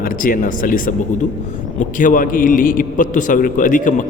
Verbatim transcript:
ಅರ್ಜಿಯನ್ನು ಸಲ್ಲಿಸಬಹುದು. ಮುಖ್ಯವಾಗಿ ಇಲ್ಲಿ ಇಪ್ಪತ್ತು ಸಾವಿರಕ್ಕೂ ಅಧಿಕ ಮಕ್ಕಳು